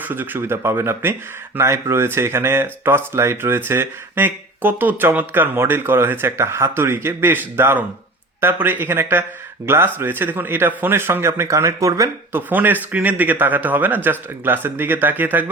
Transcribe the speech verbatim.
সুযোগ সুবিধা পাবেন আপনি। নাইফ রয়েছে, এখানে টর্চ লাইট রয়েছে, কত চমৎকার মডেল করা হয়েছে একটা হাতুড়িকে, বেশ দারুণ। তারপরে এখানে একটা গ্লাস রয়েছে, দেখুন এটা ফোনের সঙ্গে আপনি কানেক্ট করবেন, তো ফোনের স্ক্রিনের দিকে তাকাতে হবে না, জাস্ট গ্লাসের দিকে তাকিয়ে থাকবে।